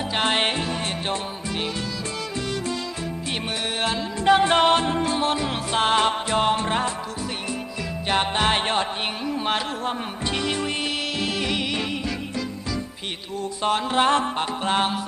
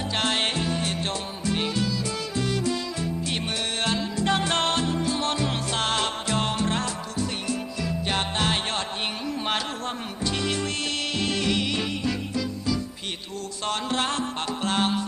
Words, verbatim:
ใจจมดิ่งที่เหมือนดังโดนมนต์สาปยอมรับทุกสิ่งอยากได้ยอดหญิงมาร่วมชีวิตพี่ถูกสอนรักปักกลาง